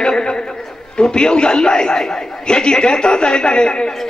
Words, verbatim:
तू पिऊ घाललाय हे जी देतो